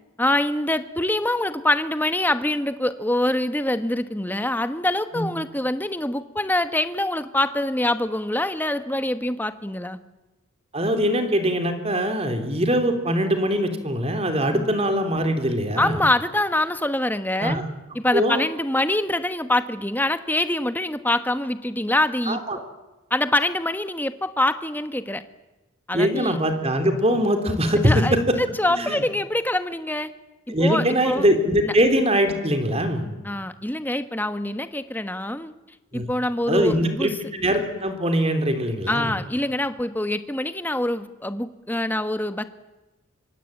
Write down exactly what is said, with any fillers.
ஆ இந்த துல்லியமா உங்களுக்கு பன்னெண்டு மணி அப்டின்றக்கு ஒரு இது வந்திருக்குங்கள. அந்த அளவுக்கு ம். உங்களுக்கு வந்து நீங்க புக் பண்ண டைம்ல உங்களுக்கு பார்த்தது ஞாபகங்களா? இல்ல அதுக்கு முன்னாடி எப்பயும் பார்த்தீங்களா? அதாவது என்னன்னு கேட்டீங்கன்னாக்கா, இரவு பன்னெண்டு மணின்னு வச்சுக்கோங்களேன். அது அடுத்த நாளா மாறிடுது இல்லையா? ஆமா. அதுதான் நானும் சொல்ல வரேங்க. ஆ. இப்ப அந்த அப்போ பன்னெண்டு மணின்றத நீங்க பார்த்திருக்கீங்க. ஆனா தேதிய மட்டும் நீங்க பார்க்காம விட்டுட்டீங்களா? அது இப் ஆமா. அந்த பன்னெண்டு மணிய நீங்க எப்ப பார்த்தீங்கன்னு கேட்கிறேன். அதாவது எங்க நான் பார்த்தேன். அங்க போகும்போது தான் பார்த்தேன். அச்சச்சோ! அப்புறம் நீங்க எப்படி கிளம்புனீங்க? இப்போ எனக்கு ஏன்னா இப்போ இந்த இந்த ந தேதின்னு ஆயிடுச்சு இல்லைங்களா? ஆ இல்லங்க. இப்ப நான் ஒண்ணு என்ன கேட்கிறேன்னா, ம். இப்போ நம்ம ஒரு அதாவது இந்த புஸ் குறிப்பிட்ட நேரத்துக்கு தான் போனீங்கன்றீங்க ஆ இல்லைங்களா? இல்லங்க. நான் இப்போ இப்போ எட்டு மணிக்கு நான் ஒரு புக் நான் ஒரு பஸ்